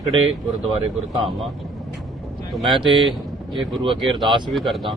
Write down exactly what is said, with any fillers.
ਕਿਹੜੇ ਗੁਰਦੁਆਰੇ ਗੁਰਧਾਮ ਆ। तो मैं तो ये गुरु अगे अरदास भी करदा